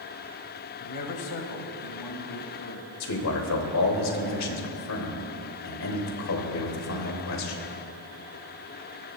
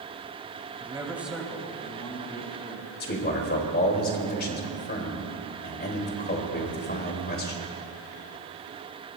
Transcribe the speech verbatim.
Sweetwater felt all his convictions confirmed and ended the colloquy with the final question.